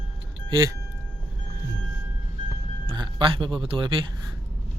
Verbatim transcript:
พี่นะฮะไปไปเปิดประตูเลยพี่